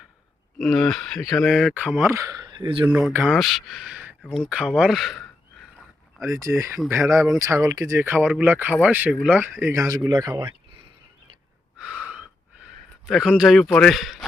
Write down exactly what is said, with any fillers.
এখানে খামার, এই জন্য ঘাস এবং খাবার, আর এই যে ভেড়া এবং ছাগলকে যে খাবারগুলা খাওয়ায় সেগুলা এই ঘাসগুলা খাওয়ায়। তো এখন যাই উপরে।